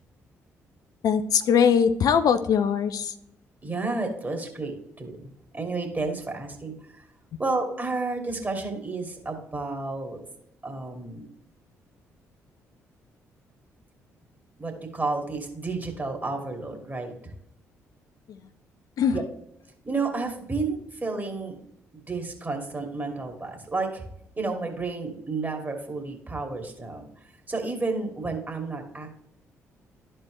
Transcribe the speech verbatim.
That's great. How about yours? Yeah, it was great too. Anyway, thanks for asking. Well, our discussion is about um, what you call this digital overload, right? Yeah. Yeah. You know, I've been feeling this constant mental buzz. Like, you know, my brain never fully powers down. So even when I'm not